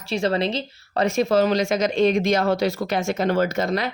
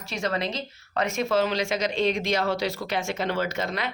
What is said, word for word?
चीज़ें बनेंगी। और इसी फॉर्मूले से अगर एक दिया हो तो इसको कैसे कन्वर्ट करना है